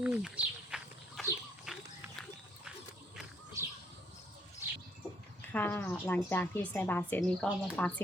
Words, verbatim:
ค่ะหลังจากที่ใส่บาตรเสร็จนี้ก็มาฝาก